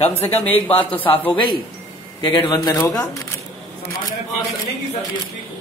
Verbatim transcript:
कम से कम एक बात तो साफ हो गई कि गठबंधन होगा।